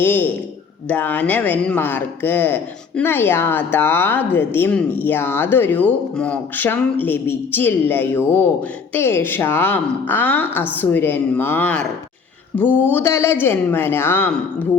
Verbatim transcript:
ദാനവന്മാർക്ക് നയാതാഗതിം യാതൊരു മോക്ഷം ലഭിച്ചില്ലയോ തേഷാം ആ അസുരന്മാർ ഭൂതലജന്മനാം